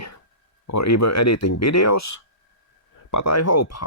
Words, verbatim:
or even editing videos, but I hope